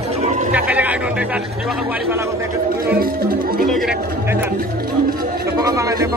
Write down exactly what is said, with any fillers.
jàkka ja noonu ndeysaan di wax ak Wally Ballago Seck ñu noonu bu gi rek ndeysaan dafa ko ma nga